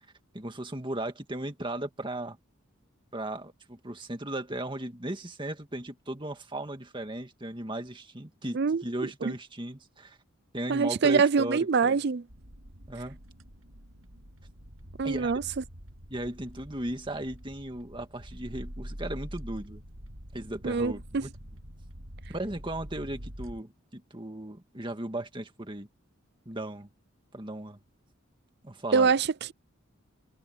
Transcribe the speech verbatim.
Tem como se fosse um buraco e tem uma entrada para para tipo pro centro da Terra, onde nesse centro tem tipo toda uma fauna diferente, tem animais extintos que, Hum, que hoje estão extintos, tem animal acho que eu já vi uma pré-histórico. imagem. Aham. E aí, Nossa. e aí tem tudo isso, aí tem o- a parte de recursos. Cara, é muito doido. Esse da Terra, Hum. muito. Mas assim, qual é uma teoria que tu que tu já viu bastante por aí? Dá um, para dar uma, uma Eu falada. acho que